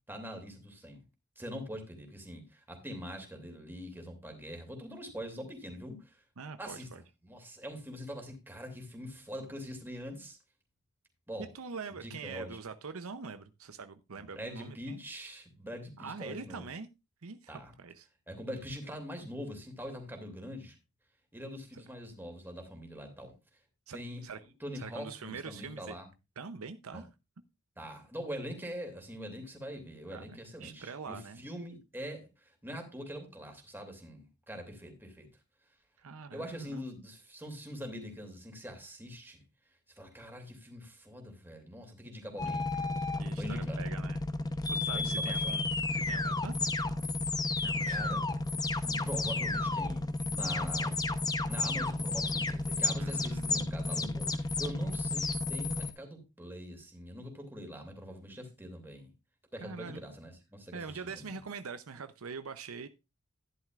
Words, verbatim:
tá na lista dos cem. Você não pode perder, porque assim, a temática dele ali, que eles vão pra guerra. Vou dar um spoiler só pequeno, viu? Ah, pode, Assista. pode. Nossa, é um filme, você fala assim, cara, que filme foda, porque eu assisti estranho antes. E Bom, tu lembra dica quem é dos ótima. atores? Eu não lembro. Você sabe, lembra o Brad nome de quem? Pitt. Brad Pitt Ah, tá ele ótimo aí. também? Ih, Tá. rapaz. É com o Brad Pitt tá mais novo, assim, tal, ele tá com cabelo grande. Ele é um dos filhos mais novos lá da família lá e tal. Sa- Tem Será, Tony será que é um dos Hawkins primeiros também tá filmes dele? lá. Também tá. Não, tá. Não, o elenco é, assim, o elenco você vai ver, o elenco é Ah, excelente. E o estrelar, né? filme é, não é à toa que ele é um clássico, sabe? Assim, cara, é perfeito, perfeito. Eu acho que, assim, Caramba. dos- dos- são os filmes americanos, assim, que você assiste, você fala, caralho, que filme foda, velho. Nossa, tem que indicar pra alguém. E a Vou história indicar. pega, né? Tu É sabe de se se tem algum, apaixonar. se tem algum fã? Tem algum Cara, estreia? provavelmente tem na, na Amazon, provavelmente. Porque a Amazon deve ser um catálogo. Eu não sei se tem no Mercado Play, assim. Eu nunca procurei lá, mas provavelmente deve ter também. Porque o Mercado Play é de Caralho. graça, né? Você consegue É, um dia assistir desse me tudo. recomendaram esse Mercado Play, eu baixei.